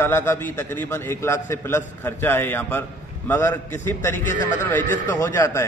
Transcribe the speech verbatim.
ताला का भी तकरीबन एक लाख से प्लस खर्चा है यहाँ पर, मगर किसी तरीके से मतलब एडजस्ट तो हो जाता है।